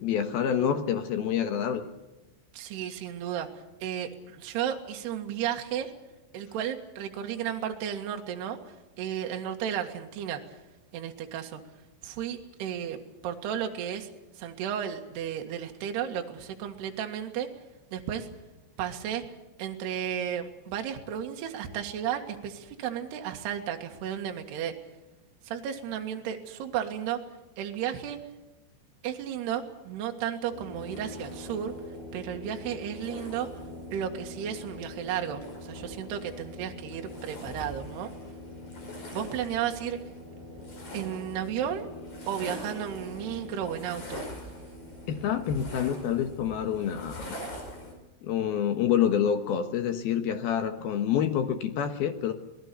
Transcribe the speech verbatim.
Viajar al norte va a ser muy agradable. Sí, sin duda. Eh, yo hice un viaje, el cual recorrí gran parte del norte, ¿no? Eh, el norte de la Argentina, en este caso. Fui eh, por todo lo que es Santiago del, de- del Estero, lo crucé completamente. Después pasé entre varias provincias hasta llegar específicamente a Salta, que fue donde me quedé. Salta es un ambiente súper lindo. El viaje es lindo, no tanto como ir hacia el sur, pero el viaje es lindo, lo que sí es un viaje largo. O sea, yo siento que tendrías que ir preparado, ¿no? ¿Vos planeabas ir en avión o viajando en micro o en auto? Estaba pensando tal vez tomar una, un, un vuelo de low cost, es decir, viajar con muy poco equipaje, pero